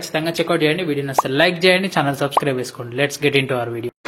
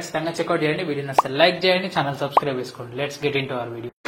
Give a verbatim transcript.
ఖచ్చితంగా చెక్అవుట్ చేయండి. వీడియోని అసలు లైక్ చేయండి, ఛానల్ సబ్స్క్రైబ్ చేసుకోండి. Let's get into hour video.